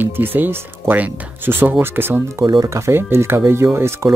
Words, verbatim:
veintiséis cuarenta. Sus ojos que son color café, el cabello es color